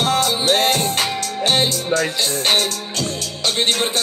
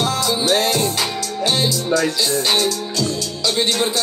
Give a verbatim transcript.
Man, nice shit.